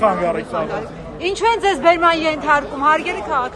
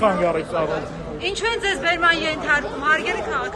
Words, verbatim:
Խանգարեք ծառայությունը։ Ինչ են ձեզ բերման ենթարկում, հարգելի քաղաքացիներ։